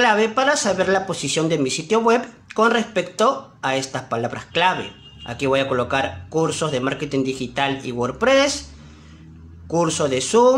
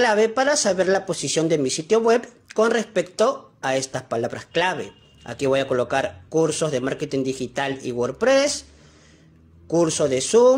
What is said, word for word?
clave para saber la posición de mi sitio web con respecto a estas palabras clave. Aquí voy a colocar cursos de marketing digital y WordPress, curso de Zoom,